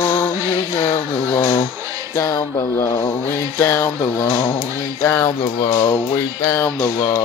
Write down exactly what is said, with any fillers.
Down below, down below, way down below, way down below, way down below.